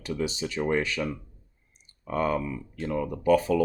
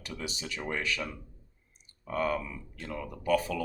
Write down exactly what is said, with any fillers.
to this situation. Um, you know, the Buffalo